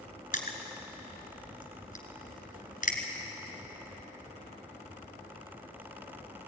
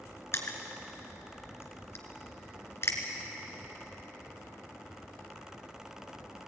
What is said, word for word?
(no speech)